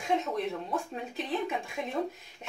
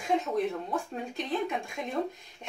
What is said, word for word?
كندخل حوايجهم وسط من الكليان كندخل لهم